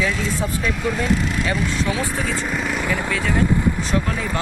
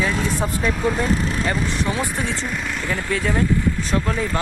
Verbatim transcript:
চ্যানেলটিকে সাবস্ক্রাইব করবেন এবং সমস্ত কিছু এখানে পেয়ে যাবেন সকলেই।